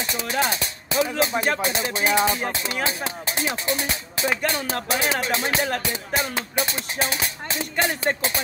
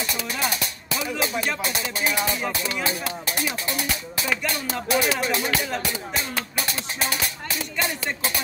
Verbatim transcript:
Sobrar, todos los ya pues se piensan y criança tinha fome, pegaram na banana da mãe dela, deitaram no próprio chão, fiscalizei